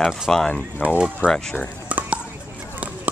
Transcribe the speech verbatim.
Have fun, no pressure.